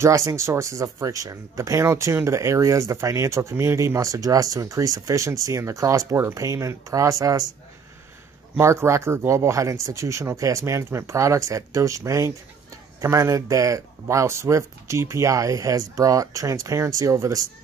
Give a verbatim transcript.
Addressing sources of friction. The panel tuned to the areas the financial community must address to increase efficiency in the cross-border payment process. Mark Recker, Global Head Institutional Cash Management Products at Deutsche Bank, commented that while SWIFT G P I has brought transparency over the